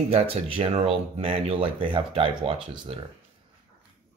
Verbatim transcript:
That's a general manual, like they have dive watches that are